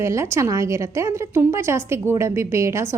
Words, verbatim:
ಎಲ್ಲ ಚೆನ್ನಾಗಿರುತ್ತೆ. ಅಂದರೆ ತುಂಬ ಜಾಸ್ತಿ ಗೋಡಂಬಿ ಬೇಡ.